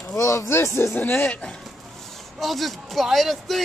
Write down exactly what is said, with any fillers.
Well, if this isn't it, I'll just buy the thing.